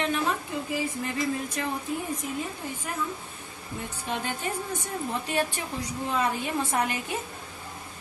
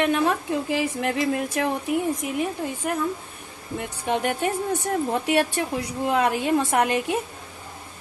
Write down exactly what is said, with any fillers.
नमक, क्योंकि इसमें भी मिर्चें होती हैं इसीलिए, तो इसे हम मिक्स कर देते हैं। इसमें से बहुत ही अच्छी खुशबू आ रही है मसाले की।